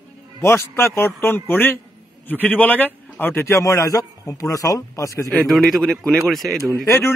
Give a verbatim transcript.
বস্তা কৰ্তন কৰি জুখি দিব লাগে আৰু তেতিয়া মই ৰাইজক সম্পূৰ্ণ চাউল পাঁচ কেজি। এই দুৰ্নীতি কোনে কৰিছে? এই দুৰ্নীতি